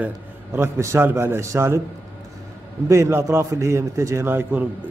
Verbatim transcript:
ركب السالب على السالب، مبين الاطراف اللي هي متجهه هنا يكون